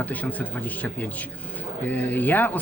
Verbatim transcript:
dwa tysiące dwudziestego piątego. Ja